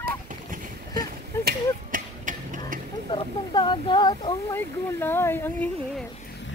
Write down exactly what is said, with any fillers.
Ang sarap ng dagat. Oh my gulay. Ang init.